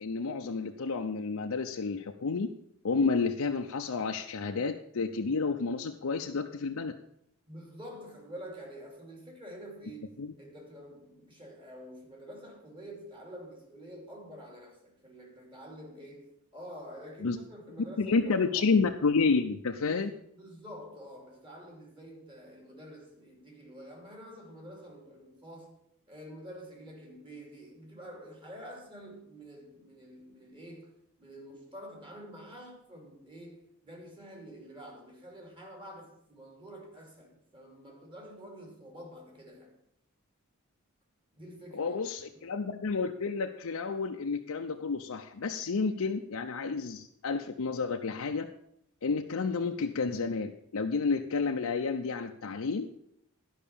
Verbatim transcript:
ان معظم اللي طلعوا من المدارس الحكومي هم اللي فعلا حصلوا على شهادات كبيره وفي مناصب كويسه دلوقتي في البلد. بالظبط، خلي بالك يعني اصل الفكره هنا في ايه؟ انت بتبقى شا... او في مدرسه حكوميه بتتعلم المسؤوليه الاكبر على نفسك في انك تتعلم ايه؟ اه لكن بس مثلا في المدرسه ان انت الخاصه بتشيل المسؤوليه، انت فاهم. بالظبط اه بتتعلم ازاي انت المدرس يديك الواجب. اما هنا مثلا في المدرسه الخاص آه، المدرس يجي لك البيت، بتبقى الحياه اسهل من ال من ال من الايه من المفترض تتعامل معاها. فايه ده بيسهل اللي بعده، بيخلي الحياه بعد في منظورك اسهل، فما بتقدرش تواجه الصعوبات بعد كده يعني. دي الفكره هو يعني. بص، الكلام ده زي ما قلت لك في الاول ان الكلام ده كله صح، بس يمكن يعني عايز الفت نظرك لحاجه، ان الكلام ده ممكن كان زمان. لو جينا نتكلم الايام دي عن التعليم،